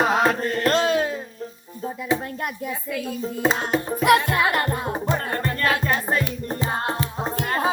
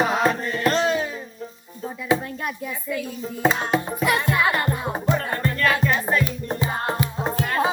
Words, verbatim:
রে বর্ডার ভাঙ্গা গেছে ইন্ডিয়া